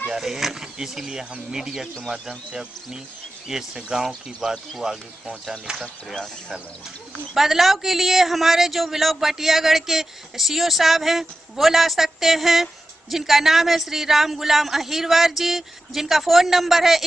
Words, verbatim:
जा रही है, इसीलिए हम मीडिया के माध्यम से अपनी इस गांव की बात को आगे पहुंचाने का प्रयास कर रहे हैं। बदलाव के लिए हमारे जो ब्लॉक बटियागढ़ के सीओ साहब हैं वो ला सकते हैं, जिनका नाम है श्री राम गुलाम अहिरवार जी, जिनका फोन नंबर है